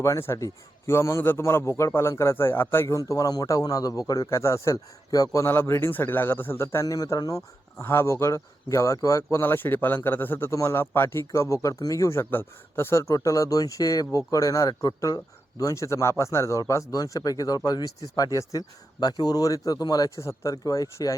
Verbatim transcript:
कुर्बानीसाठी किंवा मग जर तुम्हाला बोकड पालन करायचं आहे, आता घेऊन तुम्हाला मोठा होऊन हा जो बोकड विकायचा असेल किंवा कोणाला ब्रीडिंगसाठी लागत असेल तर त्यांनी मित्रांनो हा बोकड घ्यावा, किंवा कोणाला शेळी पालन करायचं असेल तर तुम्हाला पाठी किंवा बोकड तुम्ही घेऊ शकता। तसं टोटल दोनशे बोकड येणार, टोटल दोनशेचं माप असणार आहे, जवळपास दोनशे पैकी जवळपास वीस तीस पाठी असतील, बाकी उर्वरित तुम्हाला एकशे सत्तर किंवा एकशे